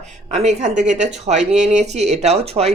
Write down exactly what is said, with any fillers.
আমি এখান থেকে এটা ছয় নিয়ে নিয়েছি, এটাও ছয়